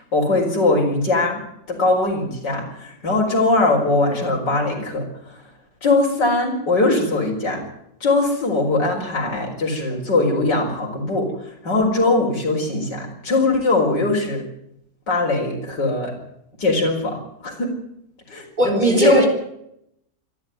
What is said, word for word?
我会做瑜伽的高温瑜伽，然后周二我晚上有芭蕾课，周三我又是做瑜伽，周四我会安排就是做有氧跑个步，然后周五休息一下，周六我又是芭蕾和健身房。我你这